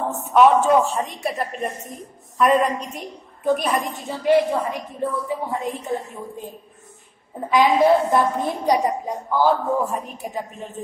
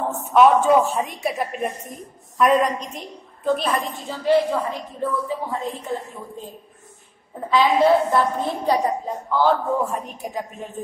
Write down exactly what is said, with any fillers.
और जो हरी कैटरपिलर थी हरे रंग की थी, क्योंकि हरी चीजों के जो हरे कीड़े होते हैं वो हरे ही कलर के होते हैं। एंड द ग्रीन कैटरपिलर, और वो हरी कैटरपिलर जो